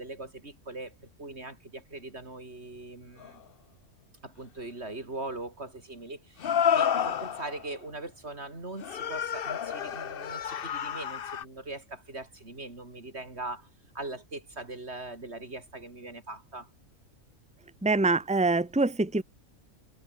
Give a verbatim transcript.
delle cose piccole per cui neanche ti accreditano i, appunto il, il ruolo o cose simili, mi fa pensare che una persona non si possa, non si, non si fidi di me, non, si, non riesca a fidarsi di me, non mi ritenga all'altezza del, della richiesta che mi viene fatta. Beh, ma eh, tu effettivamente